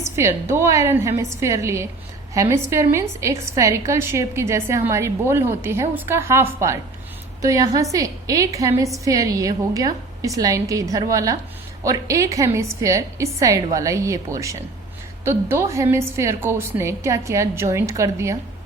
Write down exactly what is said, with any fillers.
Hemisphere, दो iron hemisphere लिए। Hemisphere means एक स्फेरिकल शेप की, जैसे हमारी बॉल होती है, उसका हाफ पार्ट। तो यहां से एक हेमिस्फीयर ये हो गया इस लाइन के इधर वाला, और एक हेमिस्फीयर इस साइड वाला, ये पोर्शन। तो दो हेमिस्फीयर को उसने क्या किया, जॉइंट कर दिया।